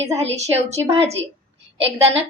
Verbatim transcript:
झाली शेवची भाजी. एकदा नक्की